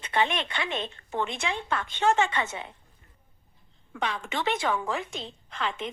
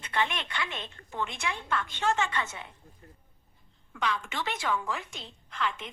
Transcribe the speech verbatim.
শীতকালে এখানে পরিযায়ী পাখিও দেখা যায়। বাগডুবি জঙ্গলটি হাতের